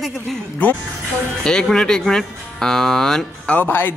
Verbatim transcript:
एक मिनट एक मिनट ओ भाई